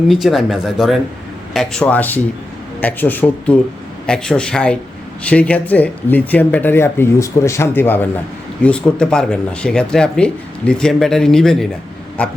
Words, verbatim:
নিচে নামে যায়, ধরেন একশো আশি, একশো সত্তর, একশো ষাট, সেই ক্ষেত্রে লিথিয়াম ব্যাটারি আপনি ইউজ করে শান্তি পাবেন না, ইউজ করতে পারবেন না। সেক্ষেত্রে আপনি লিথিয়াম ব্যাটারি নেবেনই না।